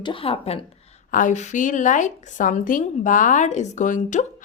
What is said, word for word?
to happen. I feel like something bad is going to